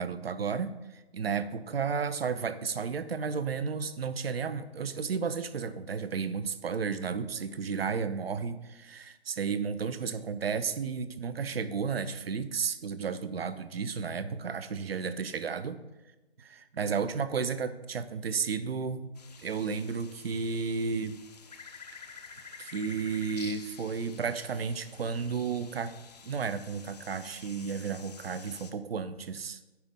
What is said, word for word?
Naruto agora. E na época só, vai- só ia até mais ou menos. Não tinha nem. A- eu, eu sei bastante coisa que acontece. Já peguei muito spoiler de Naruto. Sei que o Jiraiya morre. Sei um montão de coisa que acontece e que nunca chegou na Netflix. Os episódios dublados disso na época. Acho que hoje em dia já deve ter chegado. Mas a última coisa que tinha acontecido, eu lembro que. Que foi praticamente quando o Ka... Não era quando o Kakashi ia virar Hokage, foi um pouco antes.